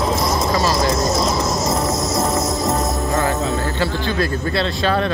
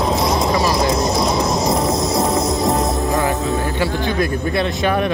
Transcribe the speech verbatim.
Come on, baby. All right, here comes the two biggies. We got a shot at